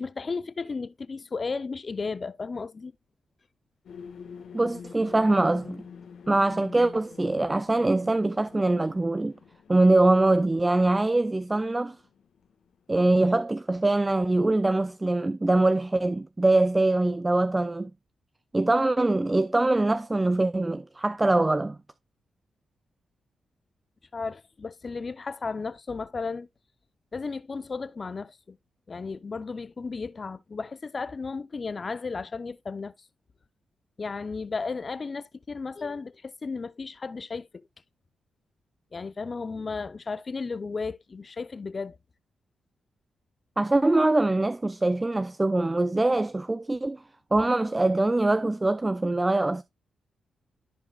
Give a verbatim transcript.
مرتاحين لفكره انك تبقي سؤال مش اجابه، فاهمه قصدي؟ بصي فاهمة قصدي. ما عشان كده بصي، عشان الإنسان بيخاف من المجهول ومن الرمادي، يعني عايز يصنف، آه، يحطك في خانة، يقول ده مسلم، ده ملحد، ده يساري، ده وطني. يطمن يطمن نفسه إنه فهمك حتى لو غلط. مش عارف، بس اللي بيبحث عن نفسه مثلا لازم يكون صادق مع نفسه، يعني برضو بيكون بيتعب، وبحس ساعات ان هو ممكن ينعزل عشان يفهم نفسه. يعني بقى نقابل ناس كتير مثلا بتحس ان مفيش حد شايفك، يعني فاهمة، هم مش عارفين اللي جواكي، مش شايفك بجد. عشان معظم الناس مش شايفين نفسهم، وإزاي هيشوفوكي وهم مش قادرين يواجهوا صورتهم في المراية أصلا.